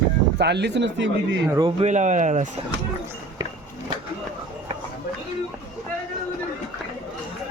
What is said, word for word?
चाललीच नसती एवढी रोपवे लावायला आलास.